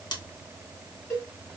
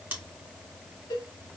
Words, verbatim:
(no speech)